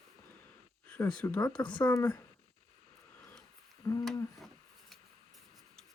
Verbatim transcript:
Ще сюди так само.